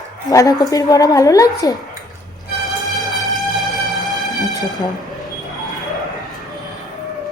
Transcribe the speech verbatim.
বাঁধাকপির বড়া ভালো লাগছে? আচ্ছা খাও।